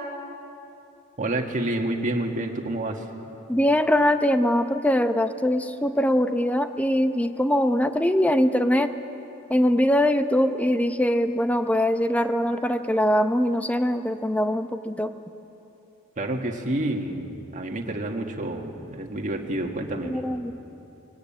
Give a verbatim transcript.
Hola Kelly, muy bien, muy bien. ¿Tú cómo vas? Bien, Ronald, te llamaba porque de verdad estoy súper aburrida y vi como una trivia en internet, en un video de YouTube y dije, bueno, voy a decirle a Ronald para que la hagamos y no sé, nos entretengamos un poquito. Claro que sí. A mí me interesa mucho. Es muy divertido. Cuéntame.